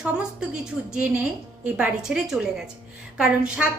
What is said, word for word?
সমস্ত কিছু জেনে এই বাড়ি ছেড়ে চলে গেছে। কারণ সাত